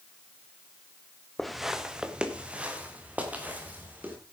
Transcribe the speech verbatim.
(no speech)